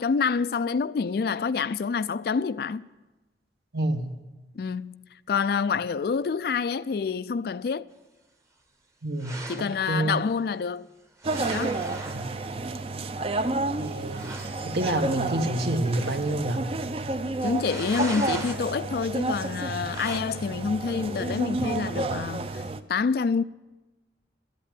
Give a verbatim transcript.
chấm năm xong đến lúc hình như là có giảm xuống là sáu chấm thì phải. Ừ. Ừ. Còn uh, ngoại ngữ thứ hai ấy thì không cần thiết. Ừ. Chỉ cần uh, đậu môn là được. Thế tức là mình thi chứng chỉ được bao nhiêu rồi? Chứng chỉ mình chỉ thi TOEIC thôi, chứ còn uh, ai eo thì mình không thi. Đợt đấy mình thi là được uh, tám trăm